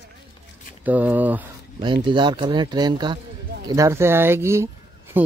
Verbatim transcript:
तो भाई इंतज़ार कर रहे हैं ट्रेन का, किधर से आएगी।